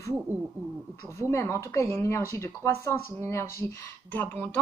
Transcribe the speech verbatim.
vous ou, ou, ou pour vous-même. En tout cas, il y a une énergie de croissance, une énergie d'abondance.